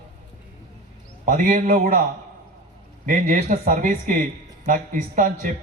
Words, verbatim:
పదిహేనులో కూడా నేను చేసిన సర్వీస్కి నాకు ఇస్తా అని చెప్పి